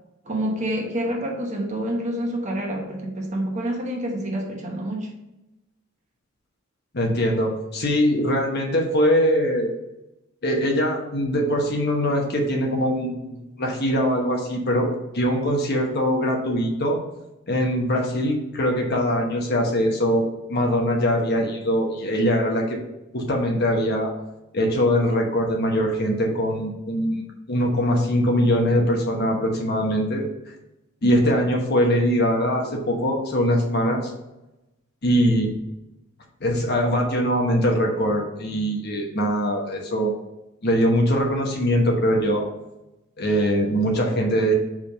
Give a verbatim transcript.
Como que, ¿qué repercusión tuvo incluso en su carrera? Porque pues tampoco no es alguien que se siga escuchando mucho. Entiendo. Sí, realmente fue, eh, ella de por sí no, no es que tiene como un- una gira o algo así, pero dio un concierto gratuito en Brasil. Creo que cada año se hace eso. Madonna ya había ido y ella era la que justamente había hecho el récord de mayor gente con un uno coma cinco millones de personas aproximadamente. Y este año fue Lady Gaga hace poco, hace unas semanas, y es, ah, batió nuevamente el récord y eh, nada, eso le dio mucho reconocimiento, creo yo. Eh, mucha gente